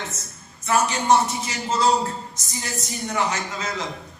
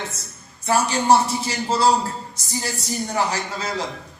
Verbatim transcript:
Ծանկ են մարդիկ են, որոնք սիրեցին նրա հայտնվելը,